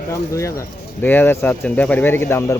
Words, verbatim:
দাম দুই হাজার দুই হাজার চাচ্ছেন। ব্যাপারী বাইরে কি দাম দর